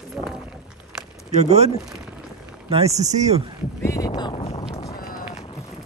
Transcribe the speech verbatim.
You're good? Nice to see you.